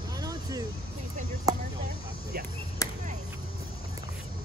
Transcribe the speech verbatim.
One on two. So you spend your summers there? Yes.